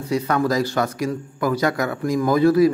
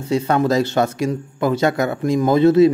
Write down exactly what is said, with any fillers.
से सामुदायिक स्वास्थ्य केंद्र पहुंचाकर अपनी मौजूदगी